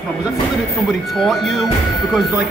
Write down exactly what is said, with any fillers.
Was that something that somebody taught you? Because like